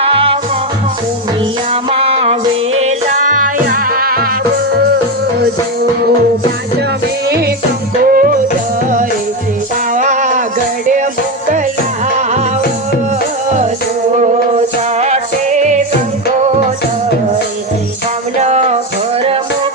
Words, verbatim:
ઉમિયામાં વેલાયા પાંચમે કંબોદરે Pavagadh મોકલાવ